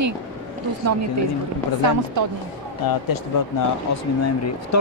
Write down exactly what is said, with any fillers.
И основните избори. Само сто дни. Те ще бъдат на осми ноември.